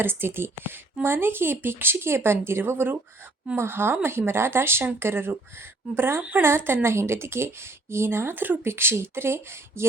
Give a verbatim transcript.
ಪರಿಸ್ಥಿತಿ. ಮನೆಗೆ ಭಿಕ್ಷೆಗೆ ಬಂದಿರುವವರು ಮಹಾಮಹಿಮರಾದ ಶಂಕರರು. ಬ್ರಾಹ್ಮಣ ತನ್ನ ಹೆಂಡತಿಗೆ ಏನಾದರೂ ಭಿಕ್ಷೆ ಇದ್ದರೆ